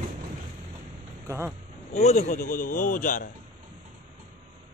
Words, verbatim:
कहाँ? वो देखो देखो देखो वो जा रहा है।